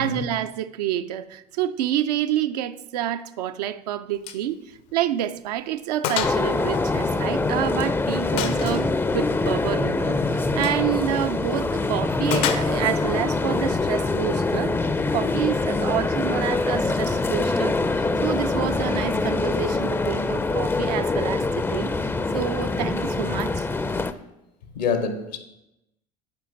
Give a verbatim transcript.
as well as the creators. So tea rarely gets that spotlight publicly, like despite its a cultural richness, right? Uh, but tea holds a quick power, and uh, both coffee as well as for the stress booster. Coffee is also known as a stress booster. So this was a nice conversation between the coffee as well as the tea. So thank you so much. Yeah, that